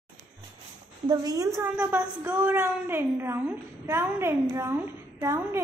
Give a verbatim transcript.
The wheels on the bus go round and round, round and round, round and